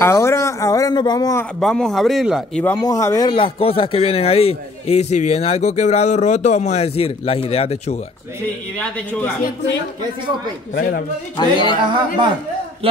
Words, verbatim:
Ahora, ahora nos vamos a, vamos a abrirla y vamos a ver las cosas que vienen ahí. Y si viene algo quebrado, roto, vamos a decir las ideas de Sugar. Sí, ideas de Sugar. ¿Qué decimos, Pe? Tráela. Ajá, va.